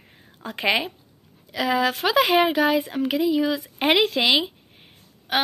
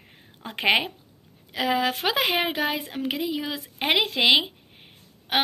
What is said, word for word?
Okay. Uh, for the hair, guys, I'm gonna use anything.